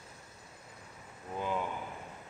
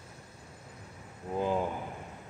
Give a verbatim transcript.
와.